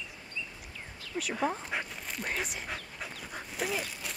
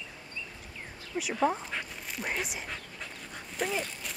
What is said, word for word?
Where's your ball? Where is it? Bring it.